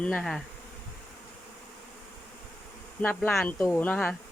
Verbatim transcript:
นะคะนับล้านตัวเนาะค่ะ